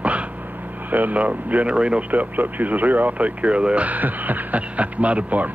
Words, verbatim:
And uh, Janet Reno steps up. She says, here, I'll take care of that. My department.